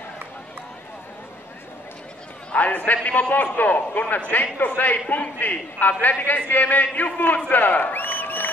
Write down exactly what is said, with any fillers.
Al settimo posto con centosei punti, Atletica Insieme New Foods.